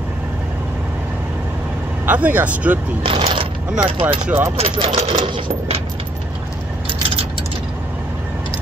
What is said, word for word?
I think I stripped these. I'm not quite sure. I'm pretty sure I stripped.